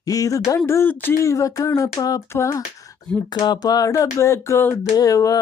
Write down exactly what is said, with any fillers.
ಇದು ಗಂಡು ಜೀವ ಕಣ ಪಾಪ ಕಾಪಾಡಬೇಕು ದೇವ.